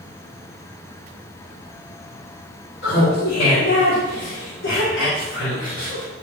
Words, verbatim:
Oh, yeah, that, that that's pretty